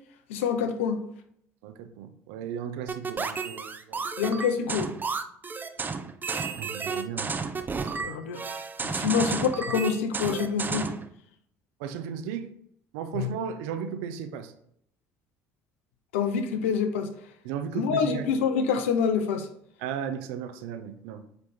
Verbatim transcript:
Ils sont à quatre points. À quatre points. Ouais, il y a un classique. Il y a un classique. Sinon, c'est quoi tes pronostics pour la Champions League? La Champions League, moi franchement, j'ai envie que le P S G passe. T'as envie que le P S G passe? J'ai envie que Moi, j'ai plus envie qu'Arsenal le fasse. Ah, nique sa mère, Arsenal, mec. Non.